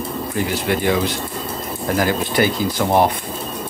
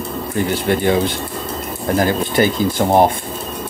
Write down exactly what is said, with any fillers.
previous videos, and then it was taking some off